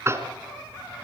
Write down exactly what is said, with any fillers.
(no speech)